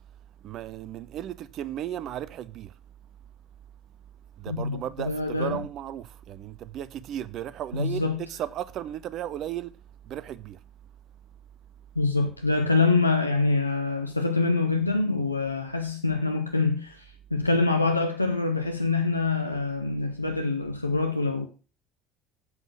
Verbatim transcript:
من قله الكميه مع ربح كبير. ده برضو مبدأ في التجارة ومعروف، يعني انت تبيع كتير بربح قليل بالظبط تكسب اكتر من ان انت تبيع قليل بربح كبير. بالظبط ده كلام يعني آه، استفدت منه جدا، وحاسس ان احنا ممكن نتكلم مع بعض اكتر بحيث ان احنا آه، نتبادل الخبرات، ولو